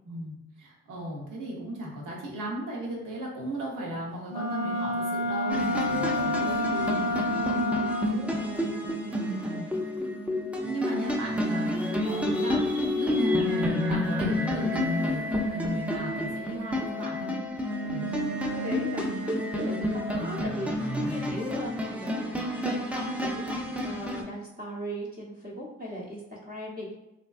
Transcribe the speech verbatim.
Ừm. Ồ, thế thì cũng chả có giá trị lắm, tại vì thực tế là cũng đâu phải là mọi người quan tâm đến họ thật sự đâu, đúng không? Nhưng mà nha bạn, ờ, ví dụ như là bạn có định hướng cách mời một người nào thì sẽ like cho bạn không? Kiểu như là, cái định hướng đâu đó, tại vì, kiểu, ơ, mọi người hay đăng, ờ, đăng story trên Facebook hay là Instagram đi,